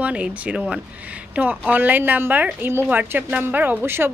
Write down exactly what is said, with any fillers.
One eight zero one. তো online number, imo, WhatsApp number অবশ্যই